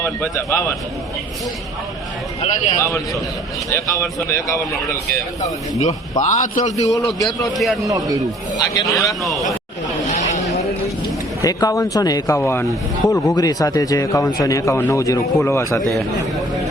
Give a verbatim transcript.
પચાસ બાવન બાવનસો એકાવનસો ને એકાવન નો મોડલ કે જો પાછળ થી ઓલો કેતો ત્યાર ન કર્યું આ કેનું એકાવનસો ને એકાવન ફૂલ ઘૂઘરી સાથે છે. એકાવનસો ને એકાવન નવ જીરો ફૂલ હવા સાથે.